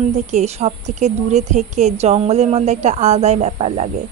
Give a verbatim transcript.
থেকে সব থেকে দূরে থেকে জঙ্গলের মধ্যে একটা আলাদাই ব্যাপার লাগে।